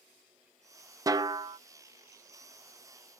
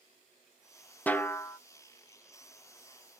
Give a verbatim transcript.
(no speech)